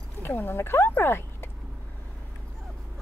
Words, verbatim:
Going on a car ride.